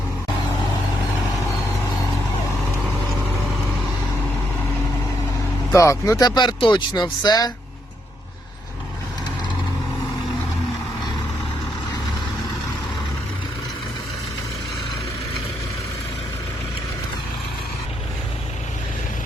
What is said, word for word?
Так, ну тепер точно все.